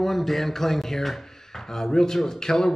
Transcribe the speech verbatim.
Dan Kling here, uh, realtor with Keller